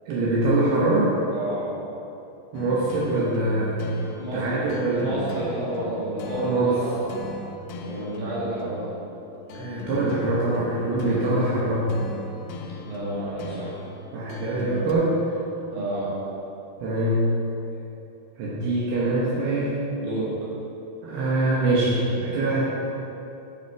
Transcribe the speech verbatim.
اللي بيطلع حرارة. اه. متوسط ولا متوسط، متعادل ولا متوسط الحرارة ولا متوسط. بيطلع ولا متعادل الحرارة. آه، درجة الحرارة طبعا، احنا بنقول بيطلع حرارة. الله ينور عليك، صح. صح كده يا اسطى. اه. تمام. هديك كمان سؤال. دورك. آه ماشي، كده واحد.